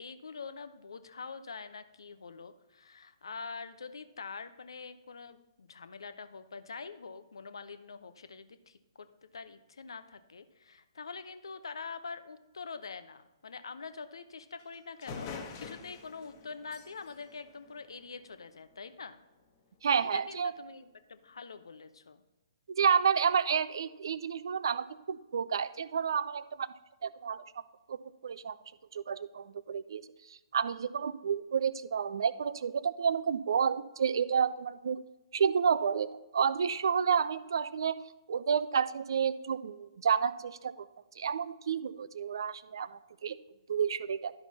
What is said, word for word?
এইগুলো না বোঝাও যায় না কি হলো। আর যদি তার মানে কোনো ঝামেলাটা হোক বা যাই হোক, মনোমালিন্য হোক, সেটা যদি ঠিক করতে তার ইচ্ছে না থাকে, তাহলে কিন্তু তারা আবার উত্তরও দেয় না। মানে আমরা যতই চেষ্টা করি না কেন, কিছুতেই কোনো উত্তর না দিয়ে আমাদেরকে একদম পুরো এড়িয়ে চলে যায়, তাই না? হ্যাঁ এটা হ্যাঁ, যে কিন্তু তুমি একটা ভালো বলেছো। যে আমার আমার এ- এই এই জিনিসগুলো না আমাকে খুব ভোগায়। যে ধরো আমার একটা মানুষের সাথে এত ভালো সম্পর্ক হুট করে সে আমার সাথে যোগাযোগ বন্ধ করে দিয়েছে। আমি যে কোনো ভুল করেছি বা অন্যায় করেছি সেটা তুই আমাকে বল, যে এটা তোমার ভুল, সেগুলো বলে না। অদৃশ্য হলে আমি একটু আসলে ওদের কাছে যে একটু জানার চেষ্টা করতাম যে এমন কি হলো যে ওরা আসলে আমার থেকে এরকম দূরে সরে গেল।